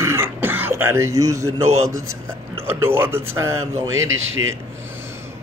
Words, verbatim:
I didn't use it no other time, no other times on any shit.